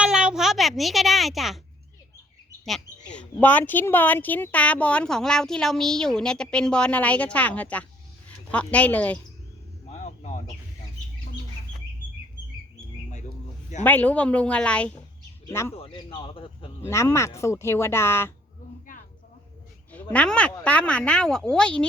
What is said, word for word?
เราเพาะแบบนี้ก็ได้จ้ะเนี่ยบอนชิ้นบอนชิ้นตาบอนของเราที่เรามีอยู่เนี่ยจะเป็นบอนอะไรก็ช่างค่ะจ้ะเพาะได้เลยไม่รู้บำรุงอะไรน้ำน้ำหมักสูตรเทวดาน้ำหมักตาหมาเน่าอ่ะโอ้ย